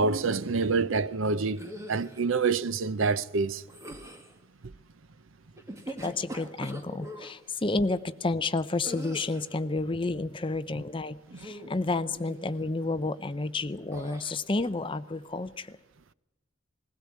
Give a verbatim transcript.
about sustainable technology and innovations in that space. That's a good angle. Seeing the potential for solutions can be really encouraging, like advancement in renewable energy or sustainable agriculture.